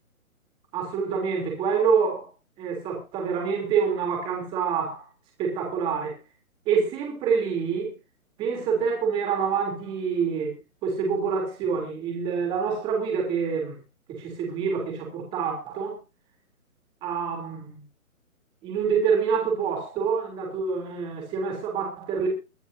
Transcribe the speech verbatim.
Assolutamente, quello è stata veramente una vacanza spettacolare. E sempre lì, pensa te come erano avanti queste popolazioni. Il- la nostra guida che, che ci seguiva, che ci ha portato, ha- in un determinato posto è andato, eh, si è messa a battere